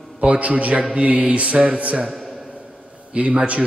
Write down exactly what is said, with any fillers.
poczuć, jak bije jej serce, jej macierzyństwo.